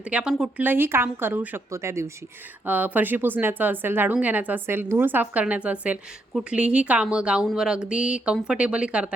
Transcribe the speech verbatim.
की आपण कुठलंही काम करू शकतो त्या दिवशी. फरशी पुसण्याचं असेल, झाडून घेण्याचं असेल, धूळ साफ करण्याचं असेल, कुठलीही कामं गाऊनवर अगदी कम्फर्टेबली करता